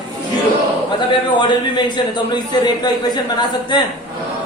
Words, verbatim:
मतलब यहाँ पे ऑर्डर भी मेंशन है, तो हम लोग इससे रेट का इक्वेशन बना सकते हैं।